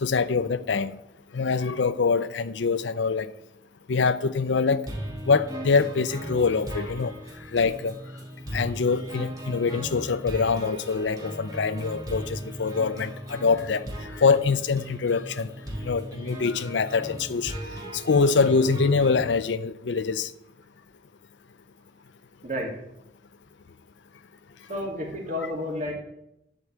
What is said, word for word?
society over the time. You know, as we talk about N G Os and all, like we have to think about like what their basic role of it. You know, like uh, N G O in, innovating social program also like often try new approaches before government adopt them. For instance, introduction, you know, new teaching methods in schools, schools or using renewable energy in villages. Right. So if we talk about like